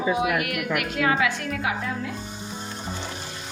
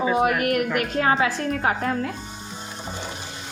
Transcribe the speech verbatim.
और ये देखिए आप ऐसे ही में काटा है हमने।